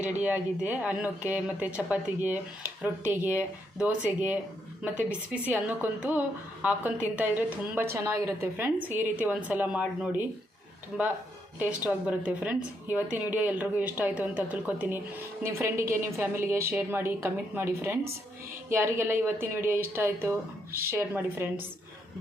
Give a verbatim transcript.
ರೆಡಿಯಾಗಿದೆ. ಅನ್ನಕ್ಕೆ ಮತ್ತು ಚಪಾತಿಗೆ, ರೊಟ್ಟಿಗೆ, ದೋಸೆಗೆ ಮತ್ತು ಬಿಸಿ ಬಿಸಿ ಅನ್ನಕ್ಕಂತೂ ಹಾಕ್ಕೊಂಡು ತಿಂತಾಯಿದ್ರೆ ತುಂಬ ಚೆನ್ನಾಗಿರುತ್ತೆ ಫ್ರೆಂಡ್ಸ್. ಈ ರೀತಿ ಒಂದು ಸಲ ಮಾಡಿ ನೋಡಿ, ತುಂಬ ಟೇಸ್ಟಾಗಿ ಬರುತ್ತೆ ಫ್ರೆಂಡ್ಸ್. ಇವತ್ತಿನ ವಿಡಿಯೋ ಎಲ್ರಿಗೂ ಇಷ್ಟ ಆಯಿತು ಅಂತ ತಿಳ್ಕೊತೀನಿ. ನಿಮ್ಮ ಫ್ರೆಂಡಿಗೆ, ನಿಮ್ಮ ಫ್ಯಾಮಿಲಿಗೆ ಶೇರ್ ಮಾಡಿ, ಕಮೆಂಟ್ ಮಾಡಿ ಫ್ರೆಂಡ್ಸ್. ಯಾರಿಗೆಲ್ಲ ಇವತ್ತಿನ ವಿಡಿಯೋ ಇಷ್ಟ ಆಯಿತು ಶೇರ್ ಮಾಡಿ ಫ್ರೆಂಡ್ಸ್.